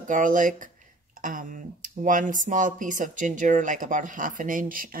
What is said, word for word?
garlic, um, one small piece of ginger, like about half an inch,